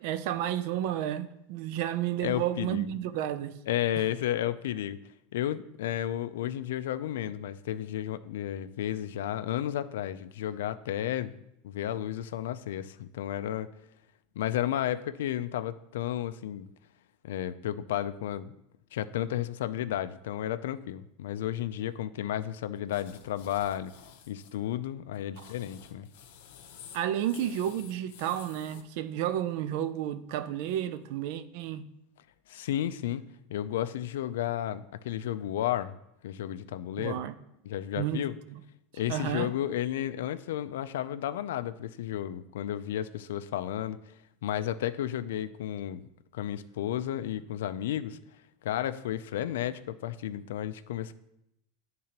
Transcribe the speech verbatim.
Essa mais uma é, já me É levou o algumas perigo. madrugadas. É, esse é, é o perigo. Eu, é, ho- hoje em dia eu jogo menos, mas teve dia, é, vezes já, anos atrás, de jogar até ver a luz do sol nascer, assim. Então era. Mas era uma época que não estava tão, assim, é, preocupado com a... Tinha tanta responsabilidade, então era tranquilo. Mas hoje em dia, como tem mais responsabilidade de trabalho, estudo, aí é diferente, né? Além de jogo digital, né? Você joga algum jogo tabuleiro também? Sim, sim. Eu gosto de jogar aquele jogo War, que é jogo de tabuleiro. War. Já, já Muito. viu? Esse Aham. jogo, ele antes eu não achava que eu dava nada para esse jogo, quando eu via as pessoas falando, mas até que eu joguei com, com a minha esposa e com os amigos, cara, foi frenético a partida. Então a gente começou.